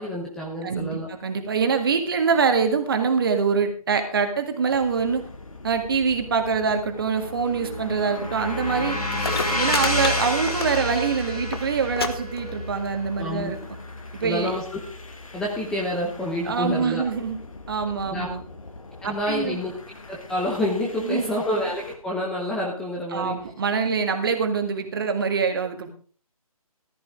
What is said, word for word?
வந்துட்டாங்கன்னு கண்டிப்பா, சொல்லலாம். கண்டிப்பா. ஏன்னா வீட்ல இருந்தா வேற எதுவும் பண்ண முடியாது. ஒரு ட கட்டத்துக்கு மேல அவங்க இன்னும் அ டிவி பார்க்கறதா இருக்கட்டும், இல்ல ஃபோன் யூஸ் பண்றதா இருக்கட்டும், அந்த மாரி ஏன்னா அவங்க அவங்களுக்கும் வேற வழி இல்ல. இந்த வீட்டுக்குள்ளேயே எவ்வளோ நேரம் சுத்திட்டு இருப்பாங்க. அந்த மாரி தான் ஆமா. இருக்கும். இப்ப எ அதெல்லாம் வந்து அதட்டிட்டே வேற இருப்போம் வீட்டுக்குள்ள ஆமா. இருந்தா. ஆமா, ஆமா. என்னதான் இவ அப்படிங்க இன்னைக்கு வீட்ல இருக்காளோ! இன்னைக்கும் பேசாம வேலைக்கு போனா நல்லா இருக்குங்கிற மாரி. ஆமா. மனநிலைய நம்மளே கொண்டு வந்து விட்டுற மாரி ஆயிடும் அதுக்கு.